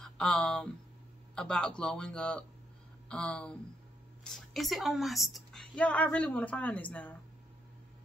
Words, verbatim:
um, about glowing up. Um, is it on my, y'all, I really want to find this now.